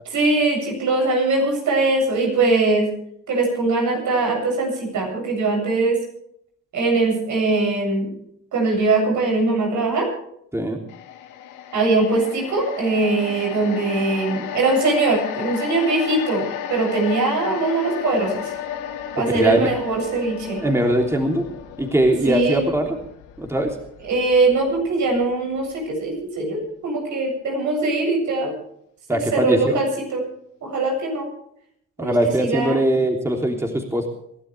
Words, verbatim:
Sí, chiclos, a mí me gusta eso y pues que les pongan harta, harta salsita, porque yo antes, en el, en, cuando yo iba a acompañar a mi mamá a trabajar, Sí, había un puestico eh, donde era un señor, era un señor viejito, pero tenía unas manos poderosas para porque hacer era el el, me- mejor el ceviche. mejor ceviche del mundo. ¿Y que y has ido a Sí, probarlo otra vez? eh, no, porque ya no, no sé qué se dice el señor, como que dejamos de ir y ya O se sea, que cerró el falleció. localcito. Ojalá que no, Ojalá que esté siga. haciéndole solo ceviche a su esposo.